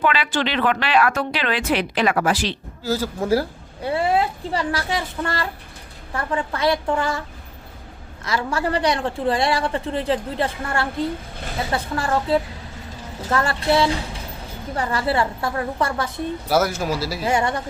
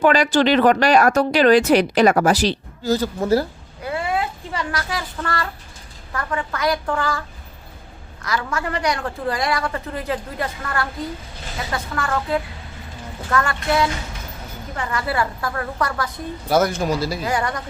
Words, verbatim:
পর এক চুরির ঘটনায় আতঙ্কে রয়েছেন এলাকাবাসী। কি হয়েছে মন্দিরে? এ কিবা নাকের সোনার, তারপরে পায়ের তোরা, আর মাঝে মাঝে এনেকে চুরি হয়। এর আগে তো চুরি হয়েছে দুইটা সোনার আংটি, একটা সোনার রকেট, গালার চেন, কিবা রাজের, আর তারপরে রূপার বাসি। রাধাকৃষ্ণ মন্দির নাকি? হ্যাঁ রাধা।